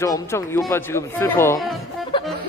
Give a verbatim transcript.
저 엄청 이 오빠 지금 슬퍼.